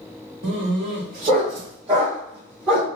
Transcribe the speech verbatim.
(no speech)